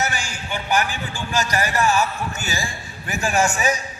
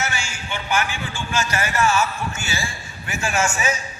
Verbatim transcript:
नहीं और पानी में डूबना चाहेगा, आग फूटी है वेदना से।